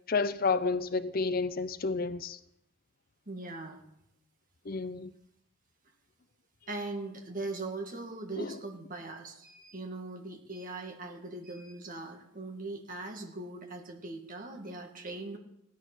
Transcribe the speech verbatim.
trust problems with parents and students. Yeah. Mm. And there's also the risk of bias. You know, the A I algorithms are only as good as the data they are trained